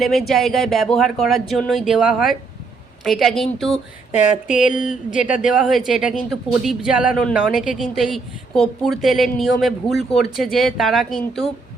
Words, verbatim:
প্রবলেমের জায়গায় ব্যবহার করার জন্যই দেওয়া হয়। এটা কিন্তু তেল যেটা দেওয়া হয়েছে এটা কিন্তু প্রদীপ জ্বালানোর না। অনেকে কিন্তু এই কর্পূর তেলের নিয়মে ভুল করছে যে তারা কিন্তু